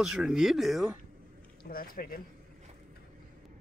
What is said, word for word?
Closer than you do. Well, that's pretty good.